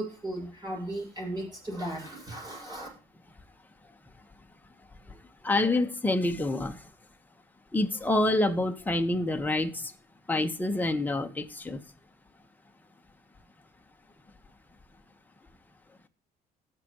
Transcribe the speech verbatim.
Food have been a mixed bag. I will send it over. It's all about finding the right spices and uh, textures.